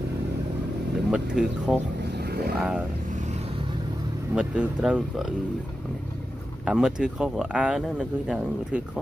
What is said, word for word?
để mật thư khô à mật thư trâu gọi à mật thư khô của a nó nó cứ là mật thư khô